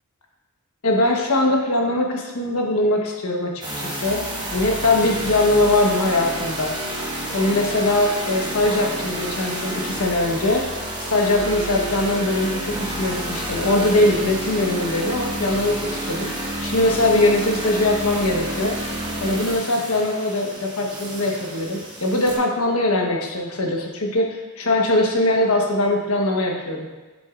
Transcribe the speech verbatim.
Ya, ben şu anda planlama kısmında bulunmak istiyorum açıkçası. Hani, hep ben bir planlama vardı hayatımda. Hani, mesela, eee, staj yaptım geçen sene, iki sene önce. Staj yaptığım mesela planlama bölümünde çok hoşuma gitmişti. Orada değildi, üretim bölümündeydim ama planlamayı çok istiyordum. Şimdi mesela bir yönetim stajı yapmam gerekiyor. Hani, bunu mesela planlama de departmanında yapabilirim. Ya, bu departmanda yönelmek istiyorum kısacası. Çünkü şu an çalıştığım yerde de aslında ben bir planlama yapıyorum.